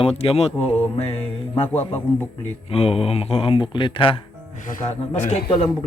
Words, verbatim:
Gamot-gamot. Oo, may makuha pa akong booklet. Oo, makuha ang booklet ha. Nakaka- Mas uh, ito lang booklet.